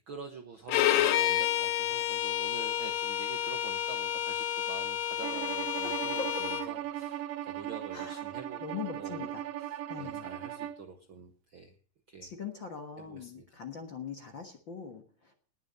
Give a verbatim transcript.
끌어주고 서는 게 안 될 것 같아서 오늘 네, 지금 얘기 들어보니까 뭔가 다시 또 마음을 다잡아야겠다는 생각이 들면서 더 노력을 열심히 해보고 너무 멋집니다. 네, 네. 잘 할 수 있도록 좀 네, 이렇게 지금처럼 해보겠습니다. 감정 정리 잘하시고